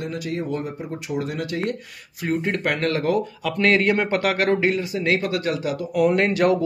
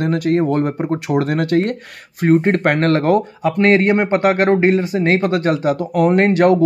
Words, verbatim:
देना चाहिए, wall vapour को छोड़ देना चाहिए, फ्लूटेड पैनल लगाओ। अपने एरिया में पता करो, डीलर से नहीं पता चलता तो ऑनलाइन जाओ,